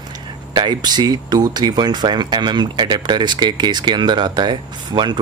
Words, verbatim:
Type C to three point five M M adapter इसके case के अंदर आता है। वन